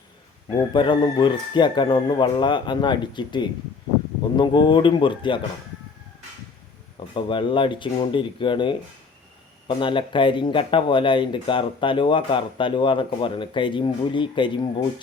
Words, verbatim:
മൂപ്പരൊന്നും വൃത്തിയാക്കണം, ഒന്ന് വെള്ളം ഒന്ന് അടിച്ചിട്ട് ഒന്നും കൂടിയും വൃത്തിയാക്കണം. അപ്പോൾ വെള്ളം അടിച്ചും കൊണ്ടിരിക്കുകയാണ്. അപ്പം നല്ല കരിങ്കട്ട പോലെ അതിൻ്റെ കറുത്തലുവ കറുത്തലുവ എന്നൊക്കെ പറയുന്നത്, കരിമ്പുലി കരിമ്പൂച്ച